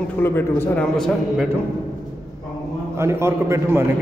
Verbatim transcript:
ठुलो बेडरुम छ, राम्रो छ बेडरुम। अनि अर्को बेडरुम भनेको